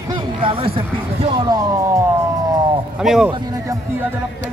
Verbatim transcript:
Venga ese piñolo. Amigo.